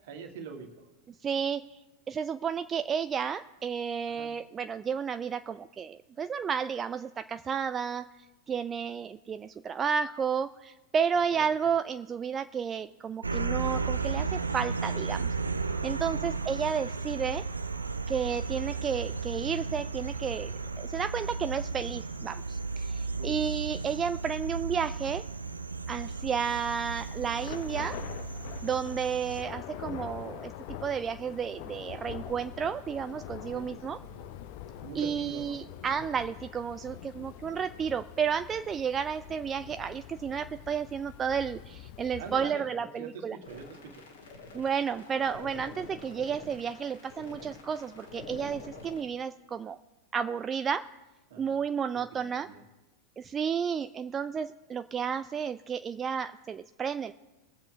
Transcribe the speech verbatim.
A ella sí lo ubico. Sí, se supone que ella, Ajá. eh, bueno, lleva una vida como que, pues, normal, digamos, está casada, tiene tiene su trabajo, pero hay Sí. algo en su vida que como que no como que le hace falta, digamos. Entonces, ella decide que tiene que que irse, tiene que se da cuenta que no es feliz, vamos. Uf. Y ella emprende un viaje hacia la India, donde hace como este tipo de viajes de de reencuentro, digamos, consigo mismo. Un retiro. Y ándale, sí, como su que como que un retiro, pero antes de llegar a este viaje, ay, es que si no ya te estoy haciendo todo el el Dale, spoiler de dale, la yo te película. escucho, yo te escucho. Bueno, pero bueno, antes de que llegue a ese viaje le pasan muchas cosas, porque ella dice: "Es que mi vida es como aburrida, Ajá, muy monótona". repetitiva. Sí, entonces lo que hace es que ella se desprende.